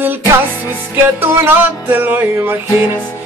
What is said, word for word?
El caso es que tú no te lo imaginas,